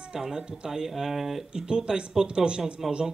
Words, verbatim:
Tutaj, e, i tutaj spotkał się z małżonką